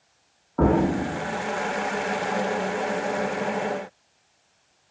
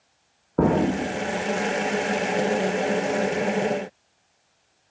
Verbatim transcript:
(no speech)